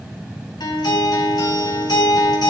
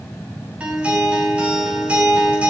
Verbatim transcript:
(no speech)